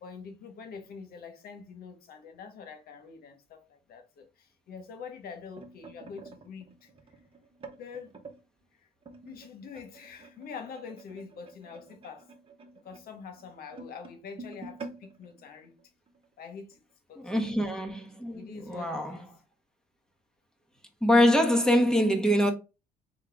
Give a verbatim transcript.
But in the group, when they finish, they like send the notes, and then that's what I can read and stuff like that. So you're somebody that know, okay, you are going to read, then you should do it. Me, I'm not going to read, but you know, I'll still pass because somehow, somehow, I will, I will eventually have to pick notes and read. I hate it, but it Mhm. is what it Wow. is. But it's just the same thing they do, you know.